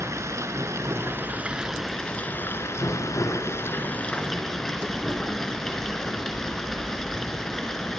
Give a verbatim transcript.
(no speech)